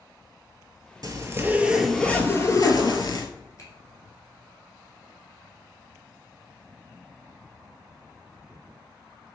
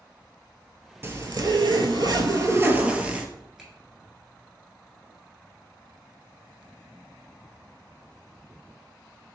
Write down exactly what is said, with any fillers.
(no speech)